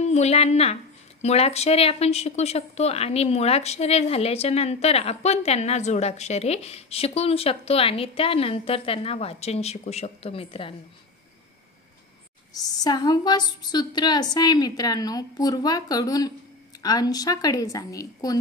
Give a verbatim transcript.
मुलांना मुळाक्षरे आपण शिकू शकतो आणि मुळाक्षरे झाल्याच्या नंतर आपण त्यांना जोडाक्षरे शिकवू शकतो आणि त्यानंतर त्यांना वाचन शिकू शकतो मित्रांनो। सहावं सूत्र असं आहे मित्रांनो, पूर्वाकडून अंशाकडे जाणे।